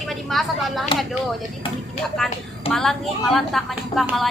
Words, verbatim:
Dimasak lalahnya do. Jadi kami tidak akan malangi, malantak, menyungkah, malangi.